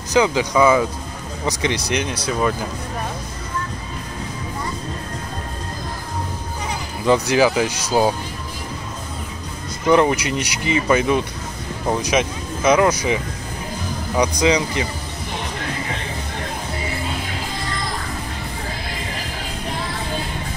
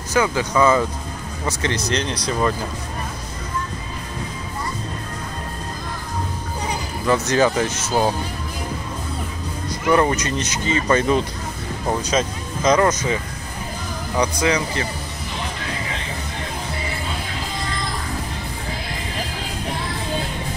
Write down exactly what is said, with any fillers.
Все отдыхают. Воскресенье сегодня. двадцать девятое число. Скоро ученички пойдут получать хорошие оценки.